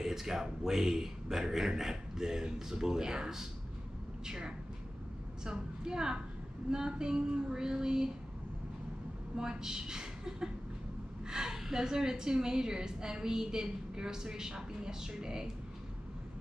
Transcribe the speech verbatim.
It's got way better internet than Zabula yeah. does. True. So yeah, nothing really much. Those are the two majors, and we did grocery shopping yesterday.